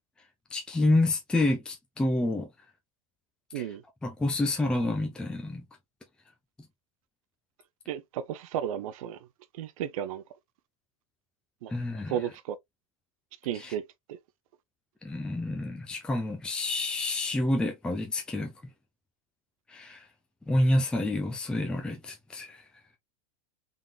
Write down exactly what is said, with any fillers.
チキンステーキと、うん。タコスサラダみたいなの食っえ、タコスサラダうまそうやん。チキンステーキはなんか、また。うあ、想ん。像つくわ。チキンステーキって。うん。しかも、塩で味付けだから。温野菜を添えられてて。